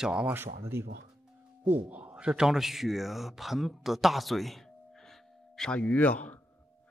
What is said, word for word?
小娃娃耍的地方。哇，这张着血盆的大嘴，鲨鱼啊！